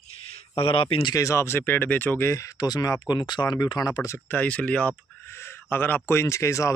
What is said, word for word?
अगर आप इंच के हिसाब से पेड़ बेचोगे तो उसमें आपको नुकसान भी उठाना पड़ सकता है, इसलिए आप अगर आपको इंच के हिसाब